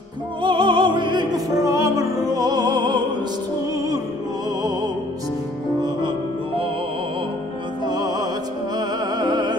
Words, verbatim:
Going from rose to rose along the